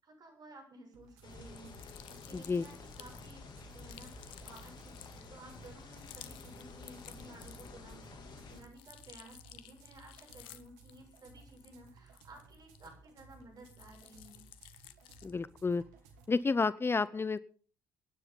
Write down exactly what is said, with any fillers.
थका हुआ आप महसूस कर रही हैं, लेकिन जी। देखिए ना काफ़ी जो है ना अ, अच्छी चीज़ है, तो आप ज़रूर इन सभी चीज़ों को, इन सभी आदतों को ना अपनाने का प्रयास कीजिए। मैं आशा करती हूँ कि ये सभी चीज़ें ना आपके लिए काफ़ी ज़्यादा मददगार रहेंगी। बिल्कुल। देखिए, वाक़ई आपने मेरे